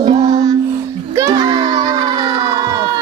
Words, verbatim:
go!